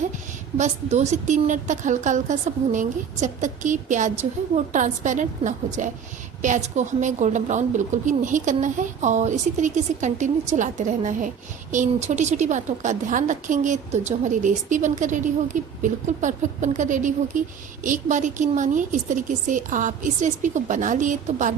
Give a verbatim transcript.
है। बस दो से तीन मिनट तक हल्का हल्का सा भूनेंगे जब तक कि प्याज जो है वो ट्रांसपेरेंट ना हो जाए। प्याज को हमें गोल्डन ब्राउन बिल्कुल भी नहीं करना है और इसी तरीके से कंटिन्यू चलाते रहना है। इन छोटी छोटी बातों का ध्यान रखेंगे तो जो हमारी रेसिपी बनकर रेडी होगी बिल्कुल परफेक्ट बनकर रेडी होगी। एक बार यकीन मानिए, इस तरीके से आप इस रेसिपी को बना लिए तो बार